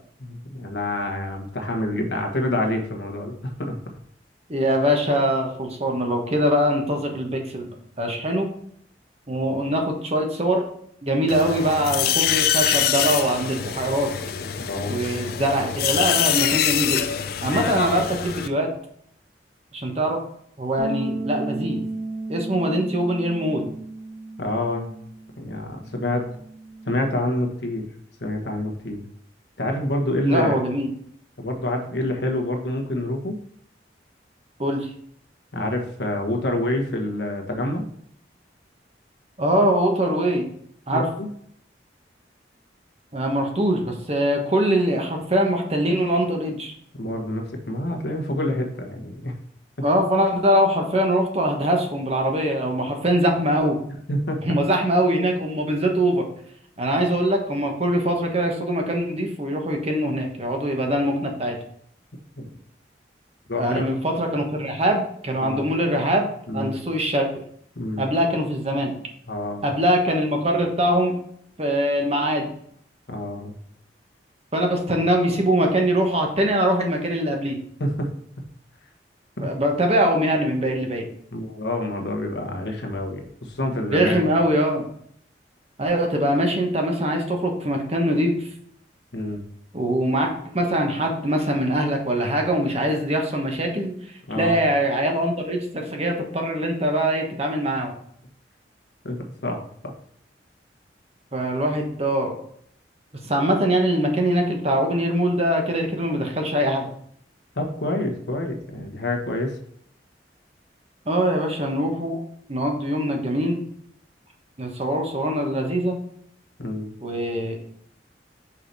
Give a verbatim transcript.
انا متحمس جدا اعتمد عليك في الموضوع ده. يا باشا خلصانة لو كده بقى، انتظر البيكسل بقى اشحنه وناخد شوية صور جميلة قوي بقى على كوبري الخشب ده بقى وعند البحيرات والزرع كده. لا لا المكان جميل جدا. عامة أنا عملت أكتب فيديوهات عشان تعرف، هو يعني لا لذيذ. اسمه مدينتي أوبن إير مول. اه يعني سمعت سمعت عنه كتير، سمعت عنه كتير. انت عارف برضو ايه لا هو اللي جميل. برضو عارف ايه اللي حلو برضو ممكن نروحه؟ قول لي. عارف ووتر واي في التجمع؟ اه ووتر واي شفته؟ عارفه. أنا ما رحتوش بس آه، كل اللي حرفيا محتلين من أندر إيدج. برضه نفس الكلام هتلاقيهم في كل حتة يعني. اه فانا ده لو حرفيا رحت هدهسهم بالعربيه، او حرفيا زحمه قوي. هم زحمه قوي هناك، هم بالذات اوبر. انا عايز اقول لك هم كل فتره كده يصطادوا مكان نضيف ويروحوا يكنوا هناك، يقعدوا يبقى ده المكنه بتاعتهم. بالظبط يعني من فتره كانوا في الرحاب، كانوا عند مول الرحاب عند أمم، سوق الشرقي. أمم. قبلها كانوا في الزمالك. اه قبلها كان المقر بتاعهم في المعادي. اه فانا بستناهم يسيبوا مكان يروحوا على التاني، انا اروح المكان اللي قبليه. بتابعهم يعني من بعيد لبعيد. اه الموضوع بيبقى رخم أوي خصوصا في رخم الزمالك. قوي اه. ايوه تبقى ماشي انت مثلا عايز تخرج في مكان نضيف، أمم. ومعاك مثلا حد مثلا من اهلك ولا حاجه ومش عايز يحصل مشاكل، تلاقي اه عيال اندر ايدج سرسجيه تضطر ان انت بقى ايه تتعامل معاهم. صح صح. فالواحد ده. بس عامة يعني المكان هناك بتاع اوبن اير مول ده كده كده ما بيدخلش اي حد. طب كويس كويس يعني دي حاجة كويسة. اه يا باشا نروحوا نقضي يومنا الجميل، نتصوروا صورنا اللذيذة، أمم. و